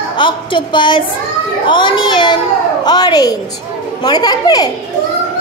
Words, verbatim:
octopus, onion, orange. মনে থাকবে?